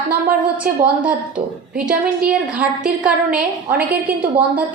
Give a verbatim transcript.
Number হচ্ছে বন্ধ্যাত্ব। Vitamin D এর ঘাটতির কারণে অনেকের কিন্তু বন্ধ্যাত্ব